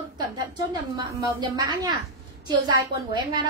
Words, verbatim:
Cẩn thận chốt nhầm màu nhầm mã nha. Chiều dài quần của em ngang